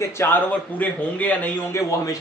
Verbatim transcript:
चार ओवर पूरे होंगे या नहीं होंगे वो हमेशा